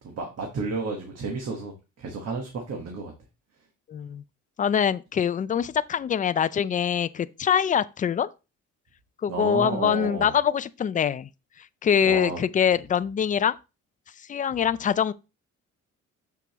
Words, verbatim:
또 맛, 맛 들려가지고 재밌어서 계속 하는 수밖에 없는 것 같아. 음, 저는 그 운동 시작한 김에 나중에 그 트라이아틀론? 어, 그거 한번 어, 나가보고 싶은데, 그, 와, 그게 런닝이랑 수영이랑 자전거